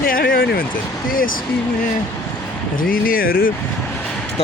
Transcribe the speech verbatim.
हामी आउने भन्छ त्यसकै ऋणीहरू